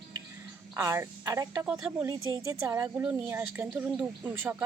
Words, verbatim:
আর আর একটা কথা বলি, যে এই যে চারাগুলো নিয়ে আসলেন, ধরুন দু সকাল